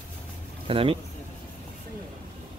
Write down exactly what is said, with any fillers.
Kanami?